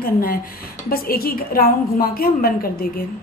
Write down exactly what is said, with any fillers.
करना है, बस एक ही राउंड घुमा के हम बंद कर देंगे।